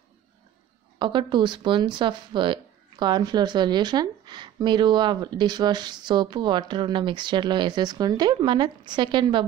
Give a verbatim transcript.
ఒక two spoons of cornflour solution మీరు ఆ డిష్ వాష్ సోప్ వాటర్ ఉన్న మిక్స్చర్లో వేసేసుకుంటే మన సెకండ్ బబుల్